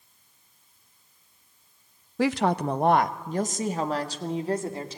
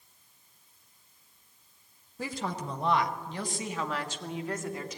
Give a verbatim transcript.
We've taught them a lot. You'll see how much when you visit their